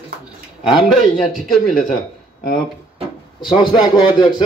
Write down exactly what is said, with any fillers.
हाम्रै यहाँ ठिकै मिलेछ संस्थाको अध्यक्ष